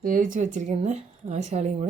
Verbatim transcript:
വേവിച്ച് വെച്ചിരിക്കുന്ന ആശാളിയും കൂടെ